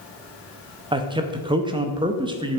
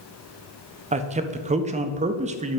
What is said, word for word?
I've kept the coach on purpose for you